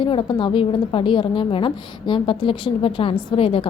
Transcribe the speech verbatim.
ഇതിനോടൊപ്പം നവ്യ ഇവിടെ നിന്ന് പടി ഇറങ്ങാൻ വേണം, ഞാൻ പത്ത് ലക്ഷം രൂപ ട്രാൻസ്ഫർ ചെയ്തേക്കാം.